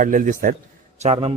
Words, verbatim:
काढलेले दिसत आहेत. चार नंबर